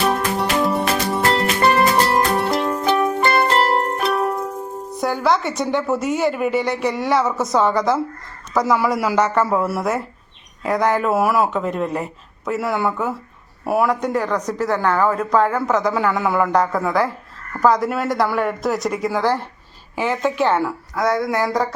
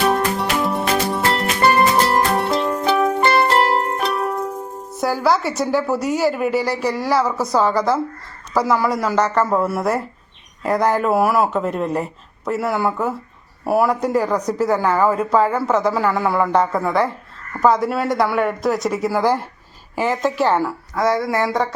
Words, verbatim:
സെൽവ കിച്ചൻ്റെ പുതിയൊരു വീഡിയോയിലേക്ക് എല്ലാവർക്കും സ്വാഗതം. അപ്പം നമ്മൾ ഇന്ന് ഉണ്ടാക്കാൻ പോകുന്നത് ഏതായാലും ഓണമൊക്കെ വരുമല്ലേ, അപ്പോൾ ഇന്ന് നമുക്ക് ഓണത്തിൻ്റെ ഒരു റെസിപ്പി തന്നെ ആകാം. ഒരു പഴം പ്രഥമനാണ് നമ്മൾ ഉണ്ടാക്കുന്നത്. അപ്പോൾ അതിനുവേണ്ടി നമ്മൾ എടുത്തു വച്ചിരിക്കുന്നത് ഏത്തയ്ക്കയാണ്, അതായത് നേന്ത്രക്ക